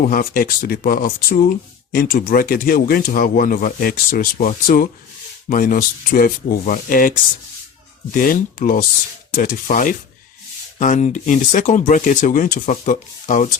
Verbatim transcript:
we have x to the power of two into bracket. Here we're going to have one over x raised to the power two minus twelve over x, then plus thirty-five. And in the second bracket, we're going to factor out